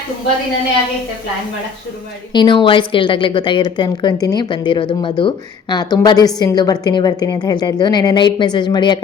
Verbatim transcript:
ತುಂಬಾ ದಿನನೇ ಆಗೈತೆ ಪ್ಲಾನ್ ಮಾಡಕ್ ಶುರು ಮಾಡಿ. ಇನ್ನು ವಾಯ್ಸ್ ಕೇಳಿದಾಗಲೇ ಗೊತ್ತಾಗಿರುತ್ತೆ ಅನ್ಕೊಂತೀನಿ ಬಂದಿರೋದು ಮಧು. ತುಂಬಾ ದಿವಸದಿಂದಲೂ ಬರ್ತೀನಿ ಬರ್ತೀನಿ ಅಂತ ಹೇಳ್ತಾ ಇದ್ಲು. ನೆನ್ನೆ ನೈಟ್ ಮೆಸೇಜ್ ಮಾಡಿ